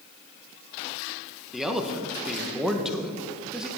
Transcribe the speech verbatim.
The elephant, being born to it, is